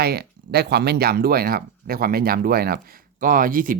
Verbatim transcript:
ได้ได้ความแม่นยำด้วยนะครับได้ความแม่นยำด้วยนะครับก็ยี่สิบ